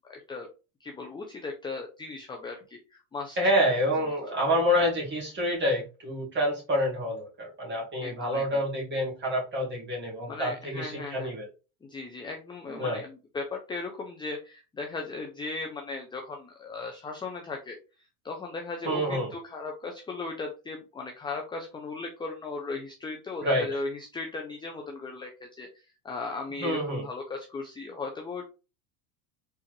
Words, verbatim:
একটা কি বলবো উচিত একটা জিনিস হবে আরকি। মাস্ট। হ্যাঁ, এবং আমার মনে হয় যে হিস্টোরিটা একটু ট্রান্সপারেন্ট হওয়া দরকার। মানে আপনি একদম, একদম। ভালোটাও দেখবেন, খারাপটাও দেখবেন এবং মানে তার থেকে হ্যাঁ, হ্যাঁ, শিক্ষা হ্যাঁ। নিবেন। জি, জি। একদম মানে হ্যাঁ, ব্যাপারটা এরকম যে দেখা যায় যে মানে যখন আ শাসনে থাকে তখন দেখা যায় ও হুম, হুম। কিন্তু খারাপ কাজ করলে ওইটাকে মানে খারাপ কাজ কোনো উল্লেখ করে না ওর হিস্টরিতে। ও দেখা রাইট। যায় ওই হিস্টরিটা নিজের মতন করে লেখে যে আ আমি হুম, এরকম হুম। ভালো কাজ করছি। হয়তোবা ও